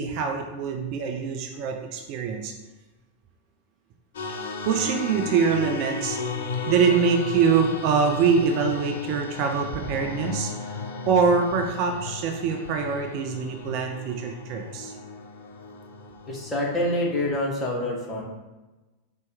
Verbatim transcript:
how it would be a huge growth experience. Pushing you to your limits, did it make you uh, reevaluate your travel preparedness or perhaps shift your priorities when you plan future trips? It certainly did on several fronts.